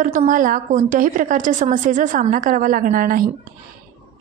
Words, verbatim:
तर तुम्हाला कोणत्याही प्रकारच्या समस्येचा सामना करावा लागणार नाही.